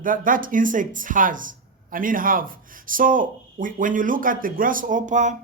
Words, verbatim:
that, that insect has, I mean have. So we, when you look at the grasshopper,